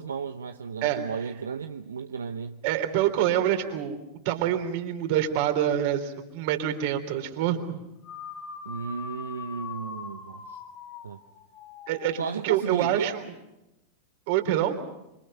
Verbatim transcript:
mãos, mais ou menos. É, É grande, muito grande. é, é pelo que eu lembro, é tipo, o tamanho mínimo da espada é um metro e oitenta, tipo. Hum, nossa. É, é, é, tipo, porque eu, eu acho. Oi, perdão?